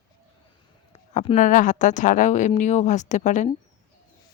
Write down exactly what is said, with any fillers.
আপনারা হাতা ছাড়াও এমনিও ভাজতে পারেন।